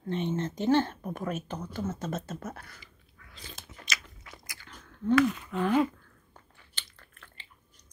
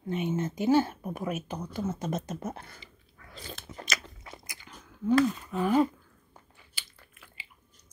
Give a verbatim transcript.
Nain natin na. Paborito ko to, mataba-taba. Hmm, ah.